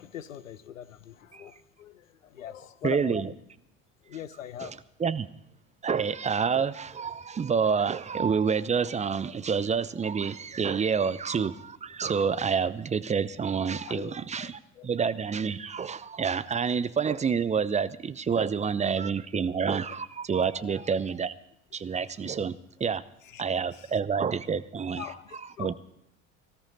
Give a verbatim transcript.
To tell someone that is older than me before. Yes. What about you? Really? Yes, I have. Yeah, I have, but we were just um, it was just maybe a year or two. So I have dated someone um, older than me. Yeah, and the funny thing was that she was the one that even came around to actually tell me that she likes me. So yeah, I have ever dated someone older.